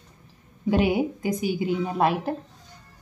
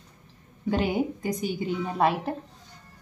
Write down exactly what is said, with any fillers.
Grey ते सी green है light.